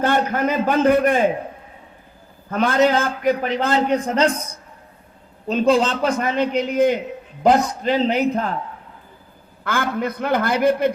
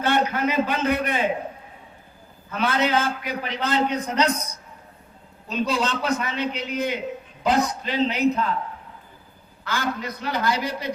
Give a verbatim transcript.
कारखाने बंद हो गए, हमारे आपके परिवार के सदस्य उनको वापस आने के लिए बस ट्रेन नहीं था, आप नेशनल हाईवे पे